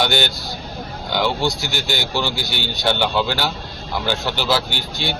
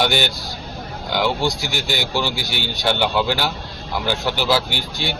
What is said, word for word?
তাদের উপস্থিতিতে কোনো কিছু ইনশাআল্লাহ হবে না, আমরা শতভাগ নিশ্চিত।